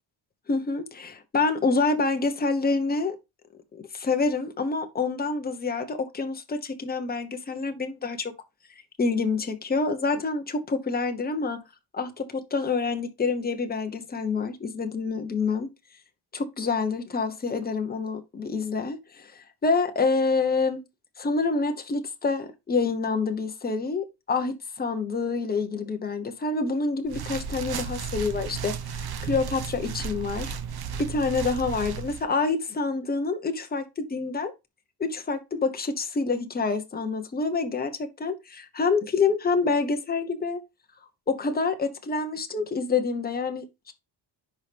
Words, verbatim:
Hı hı. Ben uzay belgesellerini severim ama ondan da ziyade okyanusta çekilen belgeseller benim daha çok ilgimi çekiyor. Zaten çok popülerdir ama "Ahtapot'tan Öğrendiklerim" diye bir belgesel var. İzledin mi bilmem. Çok güzeldir, tavsiye ederim, onu bir izle ve, eee, sanırım Netflix'te yayınlandı bir seri. Ahit Sandığı ile ilgili bir belgesel ve bunun gibi birkaç tane daha seri var. İşte, Kleopatra için var. Bir tane daha vardı. Mesela Ahit Sandığı'nın üç farklı dinden üç farklı bakış açısıyla hikâyesi anlatılıyor ve gerçekten hem film hem belgesel gibi o kadar etkilenmiştim ki izlediğimde, yani